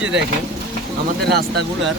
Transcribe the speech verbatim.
দেখেন আমাদের রাস্তাগুলোর